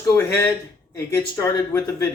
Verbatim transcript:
Go ahead and get started with the video.